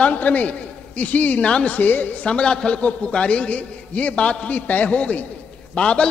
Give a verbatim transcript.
तंत्र में इसी नाम से समराथल को पुकारेंगे, ये बात भी तय हो गई। बाबल